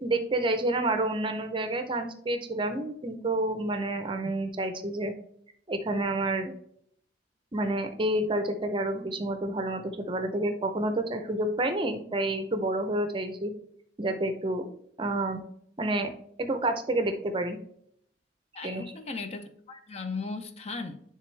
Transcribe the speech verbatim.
দেখতে চাইছিলাম, আরো অন্যান্য জায়গায় চান্স পেয়েছিলাম, কিন্তু মানে আমি চাইছি যে এখানে আমার মানে এই কালচারটাকে আরো বেশি মতো ভালো মতো ছোটবেলা থেকে কখনো তো চা- সুযোগ পাইনি, তাই একটু বড় হয়েও চাইছি যাতে একটু আহ মানে একটু কাছ থেকে দেখতে পারি জিনিস। দেখো না কেন, এটা তো তোমার জন্মস্থান।